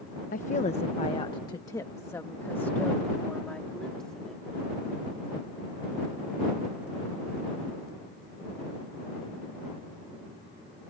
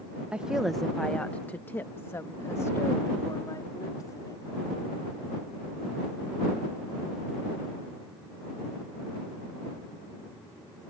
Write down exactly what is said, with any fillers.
I feel as if I ought to tip some custode for my listening.